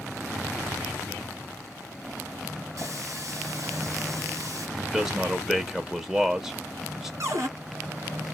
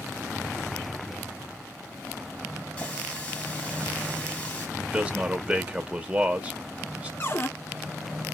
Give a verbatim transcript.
Does not obey Kepler's laws.